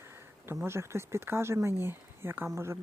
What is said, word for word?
То може хтось підкаже мені, яка може